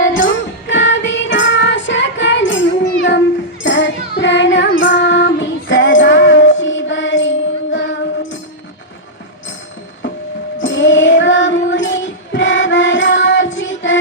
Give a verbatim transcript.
दुःखविनाशकलिङ्गं तत्प्रणमामि सदा शिवलिङ्गम् देवमुनि